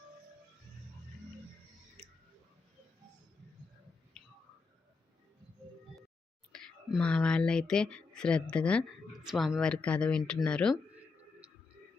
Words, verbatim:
మా వాళ్ళైతే శ్రద్ధగా స్వామివారి కథ వింటున్నారు.